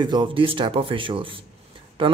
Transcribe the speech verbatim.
Of these type of issues.